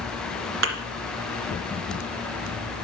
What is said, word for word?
(no speech)